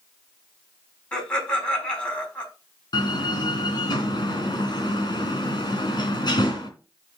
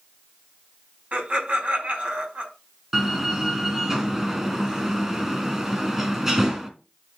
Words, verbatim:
(no speech)